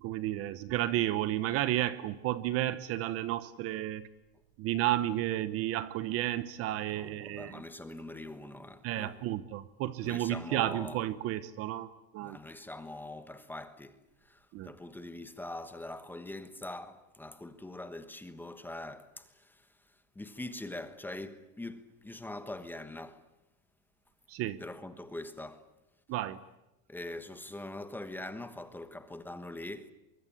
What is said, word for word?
come dire, sgradevoli, magari ecco un po' diverse dalle nostre dinamiche di accoglienza e... Vabbè, ma noi siamo i numeri uno. Eh, eh appunto, forse siamo noi viziati siamo... un po' in questo, no? Ah. Noi siamo perfetti eh. dal punto di vista, cioè, dell'accoglienza, della cultura, del cibo, cioè difficile, cioè io, io sono andato a Vienna, sì. Ti racconto questa. Vai. E sono, sono andato a Vienna, ho fatto il capodanno lì